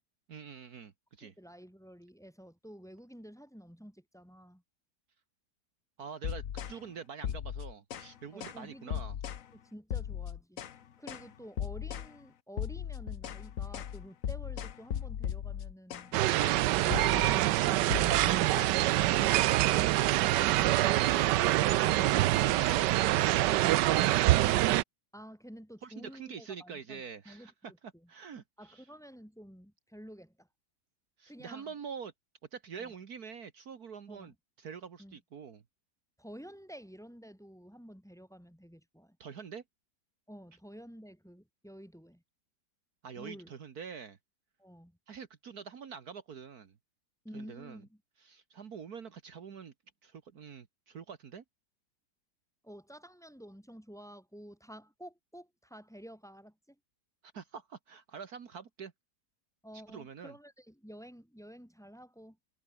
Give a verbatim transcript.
응, 응, 응, 스트리트 그지. 라이브러리에서 또 외국인들 사진 엄청 찍잖아. 아, 내가 그쪽은 내가 많이 안 가봐서 어, 외국인들 많이 거기도 있구나. 진짜 좋아하지. 그리고 또 어린, 어리면은 나이가 또 롯데월드 또 한 번 데려가면은 아, 걔는 또 훨씬 더 큰 좋은 게 데가 있으니까 많잖아. 이제. 아, 그치, 그치. 아, 그러면은 좀 별로겠다. 근데 한번 그냥, 뭐 어차피 여행 어, 온 김에 추억으로 어, 한번 데려가 볼 수도 음, 있고. 더현대 이런 데도 한번 데려가면 되게 좋아해. 더 현대? 어, 더현대 그 여의도에. 아, 여의도 더 롤. 현대. 어, 사실 그쪽 나도 한 번도 안 가봤거든. 더 현대는. 음, 그래서 한번 오면은 같이 가보면 좋을 것, 음, 좋을 것 같은데? 어, 짜장면도 엄청 좋아하고, 다, 꼭, 꼭 다 데려가, 알았지? 알아서 한번 가볼게. 친구들 어, 오면은. 그러면은 여행, 여행 잘하고,